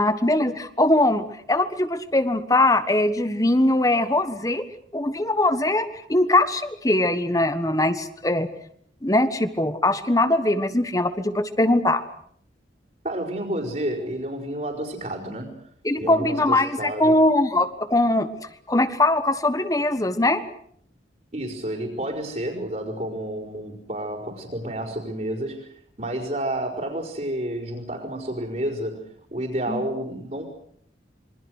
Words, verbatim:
Ah, que beleza. Ô, Romo, ela pediu para te perguntar é, de vinho é, rosé. O vinho rosé encaixa em quê aí na, na, na his- é, né? Tipo, acho que nada a ver, mas enfim, ela pediu para te perguntar. Cara, o vinho rosé, ele é um vinho adocicado, né? Ele Ele é um vinho mais combina mais é adocicado. com, com, como é que fala? Com as sobremesas, né? Isso, ele pode ser usado como para você acompanhar sobremesas, mas para você juntar com uma sobremesa, o ideal não.